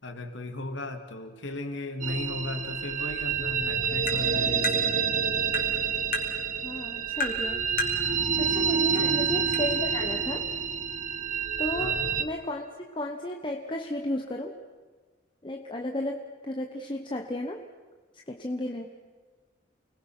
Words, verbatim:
अगर कोई होगा तो खेलेंगे, नहीं होगा तो फिर वही अपना नेटफ्लिक्स और मूवीज़। हाँ, सही है। अच्छा मुझे ना मुझे एक स्केच बनाना था, तो हाँ, मैं कौन से कौन से टाइप का शीट यूज़ करूँ? लाइक अलग-अलग तरह के शीट्स आते हैं ना, स्केचिंग के लिए?